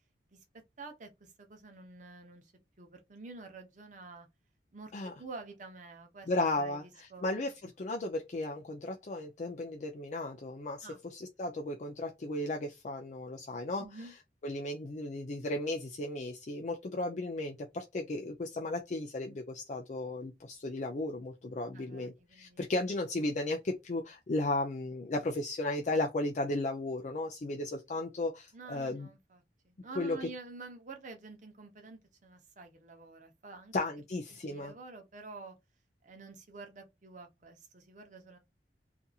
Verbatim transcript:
rispettate e questa cosa non non c'è più, perché ognuno ragiona morte Ah. tua, vita mea, questo è il Brava, ma lui è discorso. fortunato perché ha un contratto in tempo indeterminato, ma se Ah. fosse stato quei contratti quelli là che fanno lo sai, no, Mh-mh. quelli me di di tre mesi, sei mesi, molto probabilmente, a parte che questa malattia gli sarebbe costato il posto di lavoro molto Eh probabilme vedi, quindi perché oggi non si vede neanche più la mhmm, la professionalità e la qualità del lavoro, no, si vede soltanto, No, no, no, ehm, infatti. No, no, quello no, che io ma guarda che gente incompetente ce n'è assai che lavora e fa anche quei tipi di Tantissima. lavoro, però, ehm, non si guarda più a questo, si guarda sola